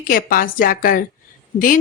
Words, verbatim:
के पास जाकर दिन